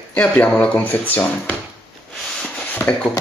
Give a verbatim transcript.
e apriamo la confezione. Ecco